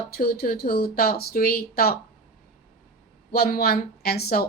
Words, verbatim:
two two two, three, one one, and so